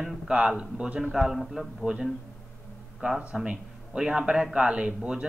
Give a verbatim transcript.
काल, भोजन काल मतलब भोजन का समय, और यहाँ पर है काले, भोजन